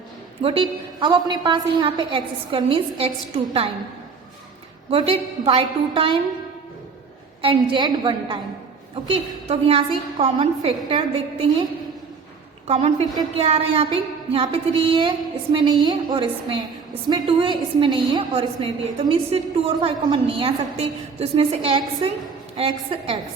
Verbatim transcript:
Got it. अब अपने पास है यहाँ पे x square means x to time, got it, Y to time and Z one time. Okay, तो अब यहाँ से कॉमन फैक्टर देखते हैं। कॉमन फैक्टर क्या आ रहा है यहाँ पे, यहाँ पे थ्री है, इसमें नहीं है और इसमें है, इसमें टू है, इसमें नहीं है और इसमें भी है, तो मीन्स टू और फाइव कॉमन नहीं आ सकते, तो इसमें से एक्स एक्स एक्स